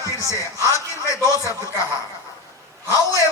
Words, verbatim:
फिर से आखिर में दो शब्द कहा, हाउ